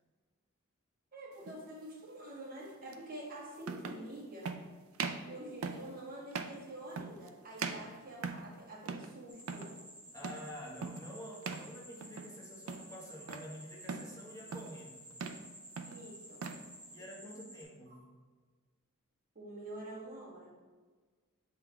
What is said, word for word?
É, porque eu fui acostumando, né? É porque assim que liga, o jeito não anestesiou ainda. Aí dá aquele susto. Ah, não, não, não na medida que essa sessão está passando, mas na medida que a sessão ia correndo. Isso. E era quanto tempo? O meu era uma hora.